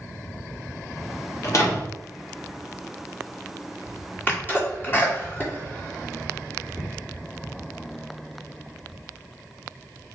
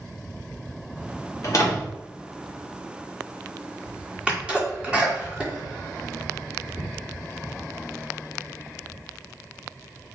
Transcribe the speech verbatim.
(no speech)